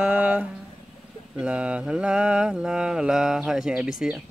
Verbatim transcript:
La la la la la. Hai sing A B C.